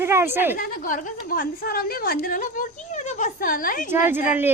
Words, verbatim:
हजुरले